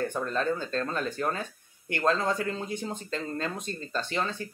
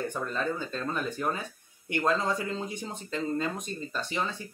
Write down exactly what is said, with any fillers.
sobre el área donde tenemos las lesiones. Igual nos va a servir muchísimo si tenemos irritaciones, si